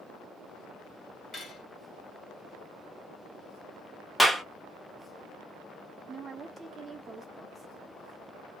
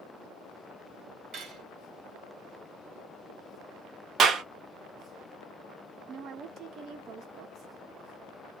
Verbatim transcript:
No, I won't take any of those books.